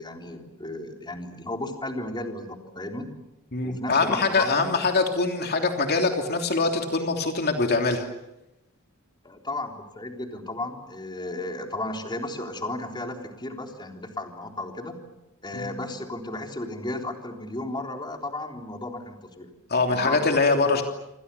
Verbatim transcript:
يعني يعني اللي هو بص قلب مجالي بالظبط، فاهمني؟ وفي مم. نفس اهم الوقت حاجه اهم طالما حاجه تكون حاجه في مجالك، وفي نفس الوقت تكون مبسوط انك بتعملها. طبعا كنت سعيد جدا طبعا. آه، طبعا الش- هي بس الشغلانه كان فيها لف كتير، بس يعني بنلف على المواقع وكده. آه، مم. بس كنت بحس بالانجاز اكتر مليون مره بقى طبعا من موضوع مكان التصوير. اه، من الموضوع الحاجات اللي هي بره. ببساطه